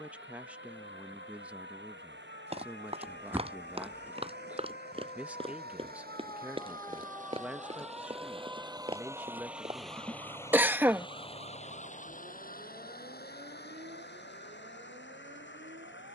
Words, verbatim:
much crash down when the goods are delivered. So much about your afterwards. Miss Agins, the caretaker, glanced up the street, and then she let the door.